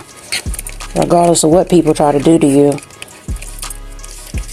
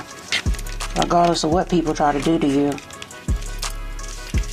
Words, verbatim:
regardless of what people try to do to you.